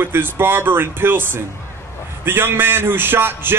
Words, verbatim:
with his barber in Pilsen. The young man who shot Jeff